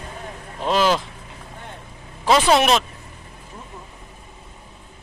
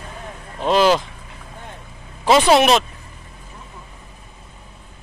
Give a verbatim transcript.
Oh, kosong Dot.